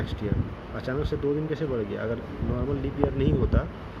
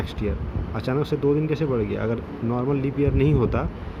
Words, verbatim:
Next year. अचानक से दो दिन कैसे बढ़ गया? अगर नॉर्मल लीप ईयर नहीं होता